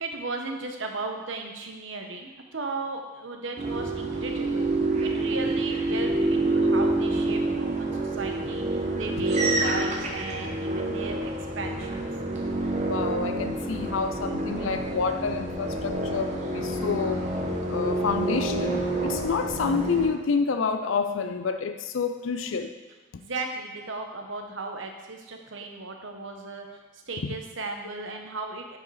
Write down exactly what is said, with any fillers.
It wasn't just about the engineering, though that was incredible. It really delved into how they shaped human society, their daily lives, and even their expansions. Wow, I can see how something like water infrastructure would be so uh, foundational. It's not something you think about often, but it's so crucial. Exactly, they talk about how access to clean water was a status symbol and how it